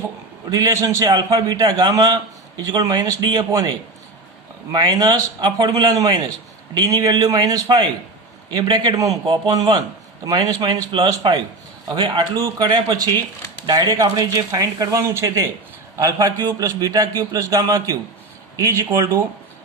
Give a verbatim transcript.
Relation है alpha beta gamma is equal minus D upon A minus uh formula minus D knee value minus five A bracket में मूको upon one तो minus minus plus five. हवे आटलू कर्या पछी direct आपणे जे find करवानुं छे ते alpha Q plus beta Q plus gamma Q is equal to